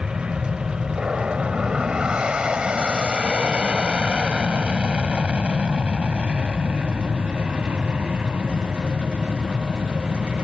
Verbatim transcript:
(no speech)